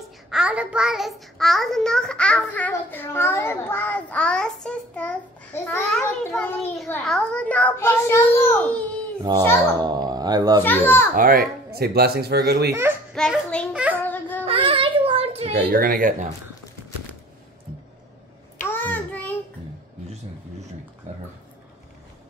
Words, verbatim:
all the brothers, all the North Alham, all the brothers, all the sisters, all everybody, all the nobodies. Oh, I love Shalom. you. All right, say blessings for a good week. Blessings for the good week. I want to drink. Okay, you're gonna get now. I want to drink. Yeah, you just drink. You just drink. Let her.